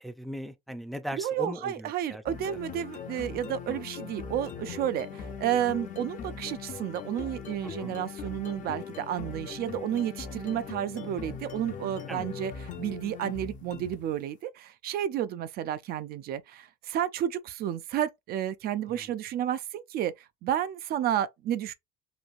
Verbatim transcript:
Ev mi? Hani, ne Yo, derse o yo, mu hay oluyor hayır, diğer ödev türlü? mödev, eee, ya da öyle bir şey değil. O şöyle, emm, onun bakış açısında, onun ye eee, jenerasyonunun belki de anlayışı ya da onun yetiştirilme tarzı böyleydi. Onun, ııı, Evet. bence bildiği annelik modeli böyleydi. Şey diyordu mesela kendince, "Sen çocuksun, sen, eee, kendi Hımm. başına düşünemezsin ki. Ben sana ne düş"